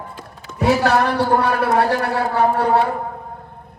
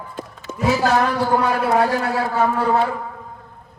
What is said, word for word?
పీక ఆనంద్ కుమారుడు రాజనగర్ కామూరు వారు